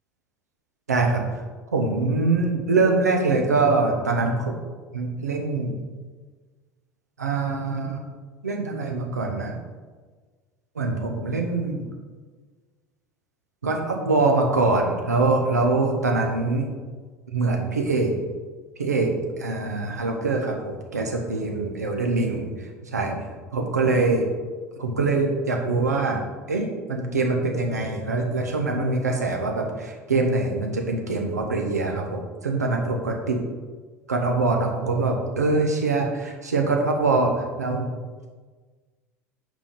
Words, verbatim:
ได้ครับผมเริ่มแรกเลยก็ตอนนั้นผมเล่นอ่าเล่นอะไรมาก่อนนะเหมือนผมเล่น God of War มาก่อนแล้วแล้วตอนนั้นเหมือนพี่เอกพี่เอกอ่าฮาร์ล็อกเกอร์ครับแกสตรีม Elden Ring ใช่ผมก็เลยผมก็เลยอยากรู้ว่าเอ๊ะมันเกมมันเป็นยังไงแล้วแล้วช่วงนั้นมันมีกระแสว่าแบบเกมไหนมันจะเป็นเกม of the Year ครับผมซึ่งตอนนั้นผมก็ติด God of War เนาะผมก็แบบเออเชียร์เชียร์ God of War แล้ว